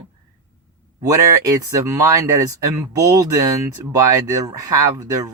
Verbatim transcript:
whether it's a mind that is emboldened by the have the